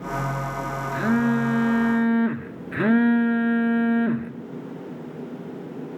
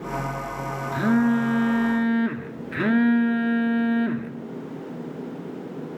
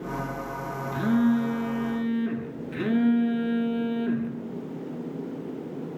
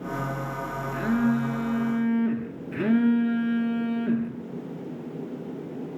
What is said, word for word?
(no speech)